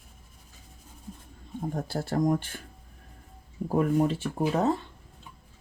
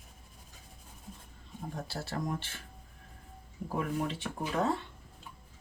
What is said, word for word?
আধা চা চামচ গোলমরিচ গুঁড়া,